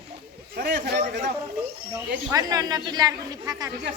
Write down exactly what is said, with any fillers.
সরে সরে দিবে দাও অন্য অন্য পিলার গুলি ফাঁকা